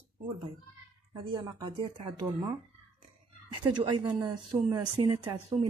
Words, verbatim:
والبيض. هذه هي مقادير تاع الدولمه. نحتاج ايضا ثوم سنينات تاع الثوم